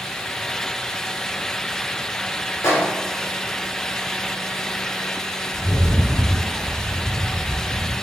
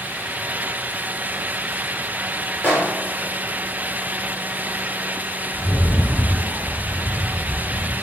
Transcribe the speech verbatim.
(no speech)